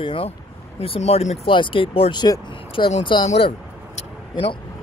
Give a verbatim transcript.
You know, do some Marty McFly skateboard shit, traveling time, whatever, you know.